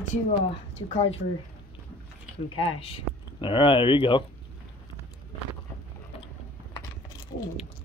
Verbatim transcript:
two uh two cards for some cash. All right, there you go. Ooh.